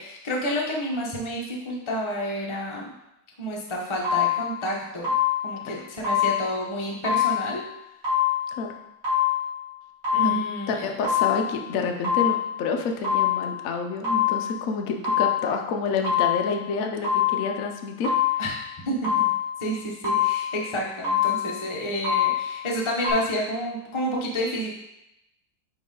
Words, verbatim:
Creo que lo que a mí más se me dificultaba era como esta falta de contacto, como que se me hacía todo muy impersonal. Claro. Mm, También pasaba que de repente los profes tenían mal audio, entonces como que tú captabas como la mitad de la idea de lo que quería transmitir. Sí, sí, sí, exacto. Entonces, eh, eso también lo hacía como, como un poquito difícil.